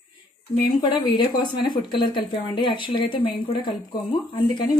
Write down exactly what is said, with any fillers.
మేము కూడా వీడియో కోసమైనా ఫుడ్ కలర్ కలిపామండి. యాక్చువల్గా అయితే మేము కూడా కలుపుకోము, అందుకని